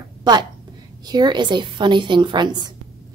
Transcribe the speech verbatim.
But here is a funny thing, friends.